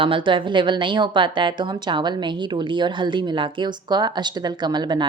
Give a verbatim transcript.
कमल तो अवेलेबल नहीं हो पाता है तो हम चावल में ही रोली और हल्दी मिला के उसका अष्टदल कमल बना